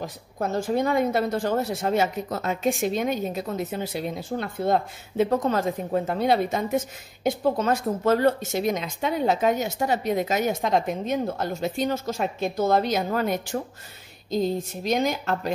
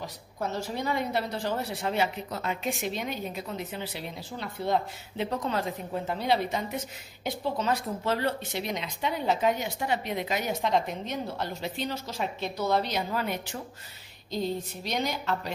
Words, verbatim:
Pues cuando se viene al Ayuntamiento de Segovia se sabe a qué, a qué se viene y en qué condiciones se viene. Es una ciudad de poco más de cincuenta mil habitantes, es poco más que un pueblo y se viene a estar en la calle, a estar a pie de calle, a estar atendiendo a los vecinos, cosa que todavía no han hecho, y se viene a